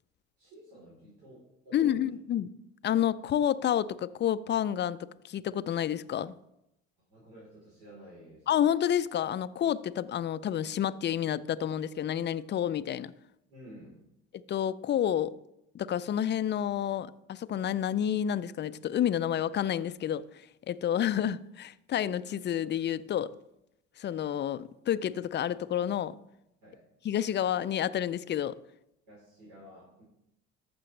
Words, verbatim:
うんうんうん。あの、コータオとかコーパンガンとか聞いたことないですか？あ、本当ですか？あの、コーってた、あの、多分島っていう意味だったと思うんですけど、何々島みたいな。えっと、こう、だからその辺の、あそこ何、何なんですかね。ちょっと海の名前わかんないんですけど、えっと、タイの地図で言うと、その、プーケットとかあるところの東側に当たるんですけど、